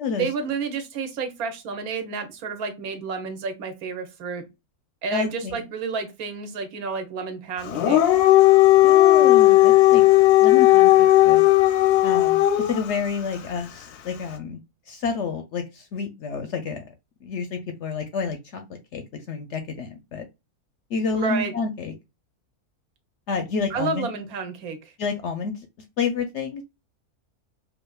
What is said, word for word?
They would literally just taste like fresh lemonade, and that sort of, like, made lemons, like, my favorite fruit. And I just, Okay. like, really like things like, you know, like lemon pancakes. Oh, that's like lemon pancakes good. Um, it's like a very like a s like, um, subtle, like, sweet though. It's like a usually people are like, "Oh, I like chocolate cake," like something decadent, but you go lemon Right. pound cake. Uh, do you like I love almond lemon pound cake. do you like almond flavored things?